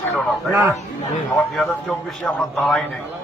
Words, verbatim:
ছিল না, তাই না? আবার দুই হাজার চব্বিশে আমরা দাঁড়াই নাই।